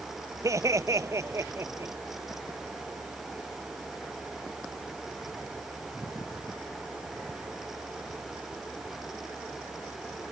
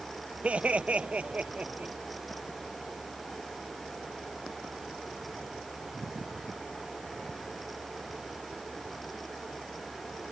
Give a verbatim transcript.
(no speech)